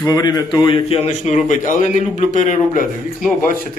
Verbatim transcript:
во время того, як я почну робити. Але не люблю переробляти. Вікно, бачите,